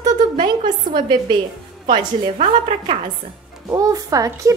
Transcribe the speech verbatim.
Tudo bem com a sua bebê? Pode levá-la para casa. Ufa, que